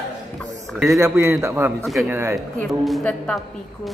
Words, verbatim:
Jadi apa yang tak faham cakap dengan saya? Tetapi ku